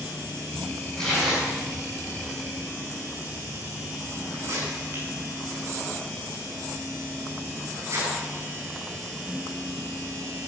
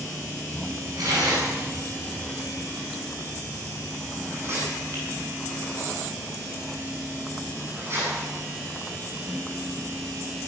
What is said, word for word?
(no speech)